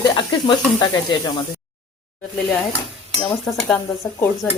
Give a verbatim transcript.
अख्खेच mushroom टाकायचे याच्यामध्ये घातलेले आहेत. मस्त असा कांद्याचा कोट झाला.